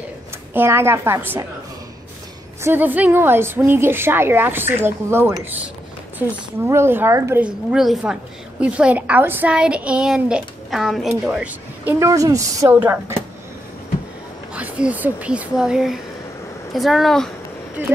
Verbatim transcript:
and I got five percent. So the thing was, when you get shot, you're actually like lowers. So it's really hard, but it's really fun. We played outside and um, indoors. Indoors was so dark. Oh, it feels so peaceful out here. Cause I don't know.